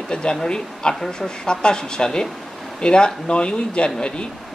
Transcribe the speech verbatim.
জানুয়ারি আঠারোশো সাতাশি সালে এরা নয়ই জানুয়ারি